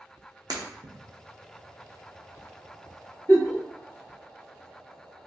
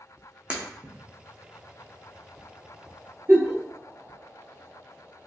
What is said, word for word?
(no speech)